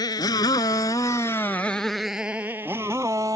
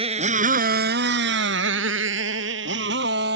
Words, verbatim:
(no speech)